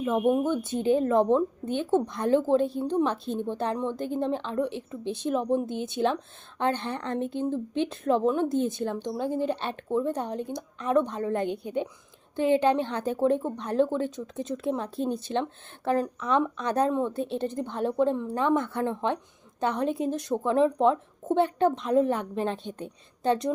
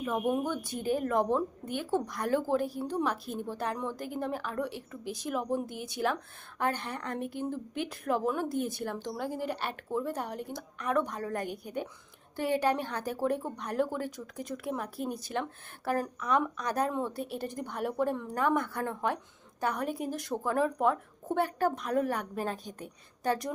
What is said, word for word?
লবঙ্গ, জিরে, লবণ দিয়ে খুব ভালো করে কিন্তু মাখিয়ে নিব। তার মধ্যে কিন্তু আমি আরও একটু বেশি লবণ দিয়েছিলাম, আর হ্যাঁ আমি কিন্তু বিট লবণও দিয়েছিলাম, তোমরা কিন্তু এটা অ্যাড করবে তাহলে কিন্তু আরও ভালো লাগে খেতে। তো এটা আমি হাতে করে খুব ভালো করে চটকে চটকে মাখিয়ে নিচ্ছিলাম, কারণ আম আদার মধ্যে এটা যদি ভালো করে না মাখানো হয় তাহলে কিন্তু শুকানোর পর খুব একটা ভালো লাগবে না খেতে, তার জন্য